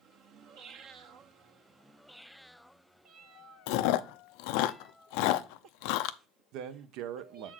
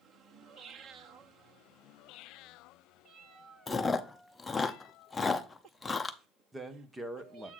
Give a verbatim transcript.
Then Garrett left.